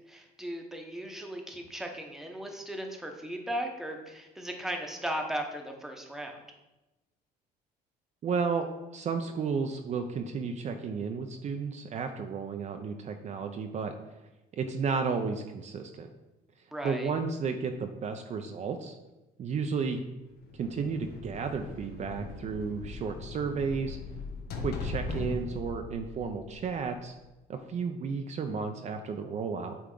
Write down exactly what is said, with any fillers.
Do they usually keep checking in with students for feedback, or does it kind of stop after the first round? Well, some schools will continue checking in with students after rolling out new technology, but it's not always consistent. The Right. ones that get the best results usually continue to gather feedback through short surveys, quick check ins, or informal chats a few weeks or months after the rollout.